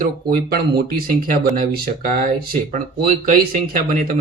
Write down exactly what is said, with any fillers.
મિત્રો કોઈ પણ મોટી સંખ્યા બનાવી શકાય છે, પણ કોઈ કઈ સંખ્યા બને તમે